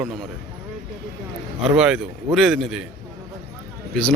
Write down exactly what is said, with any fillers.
మరి అరవై ఐదు ఊరేది నీది?